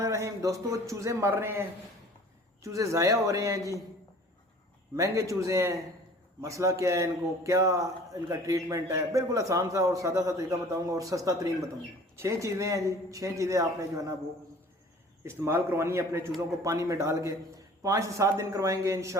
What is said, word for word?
दोस्तों चूज़े मर रहे हैं, चूज़े ज़ाया हो रहे हैं जी, महंगे चूज़े हैं। मसला क्या है, इनको क्या इनका ट्रीटमेंट है, बिल्कुल आसान सा और सादा सा तरीका बताऊंगा और सस्ता तरीन बताऊंगा। छः चीज़ें हैं जी, छः चीज़ें आपने जो है ना वो इस्तेमाल करवानी है अपने चूज़ों को पानी में डाल के। पाँच से सात दिन करवाएंगे इंशाल्लाह।